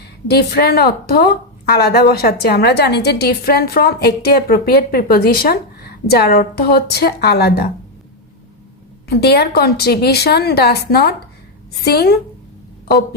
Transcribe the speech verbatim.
Different অর্থ আলাদা বসাচ্ছি। আমরা জানি যে ডিফারেন্ট ফ্রম একটি অ্যাপ্রোপ্রিয়েট প্রিপোজিশন যার অর্থ হচ্ছে আলাদা। দেয়ার কন্ট্রিবিউশন ডাজ নট সিং